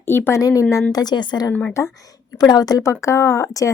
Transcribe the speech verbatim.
ఈ పని నిన్నంతా చేస్తారనమాట. ఇప్పుడు అవతల పక్క చే